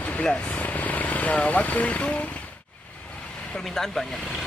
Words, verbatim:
tujuh belas. Nah, waktu itu permintaan banyak.